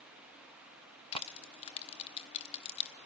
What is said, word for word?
(no speech)